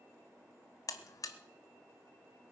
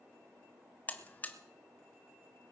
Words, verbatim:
(no speech)